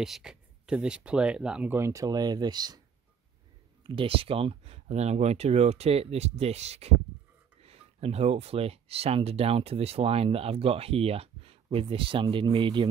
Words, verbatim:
disc to this plate that I'm going to lay this disc on, and then I'm going to rotate this disc and hopefully sand down to this line that I've got here with this sanding medium.